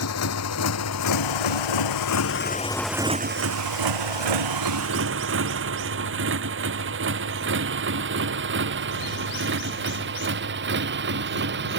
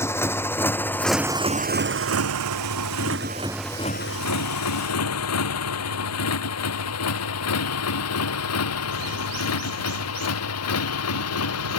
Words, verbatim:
(no speech)